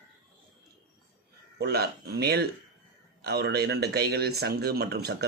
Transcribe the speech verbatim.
உள்ளார். மேல் அவருடைய இரண்டு கைகளில் சங்கு மற்றும் சக்கர